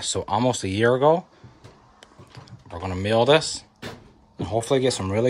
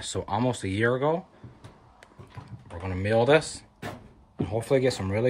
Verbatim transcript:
So almost a year ago. We're gonna mail this and hopefully get some really